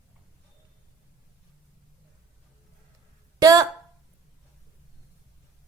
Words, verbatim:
ट